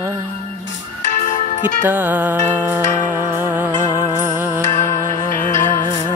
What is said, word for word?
kita.